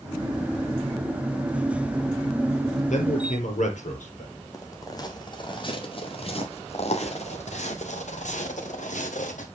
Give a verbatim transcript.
Then there came a retrospect.